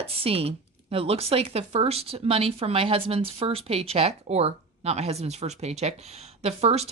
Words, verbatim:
Let's see. It looks like the first money from my husband's first paycheck, or not my husband's first paycheck, the first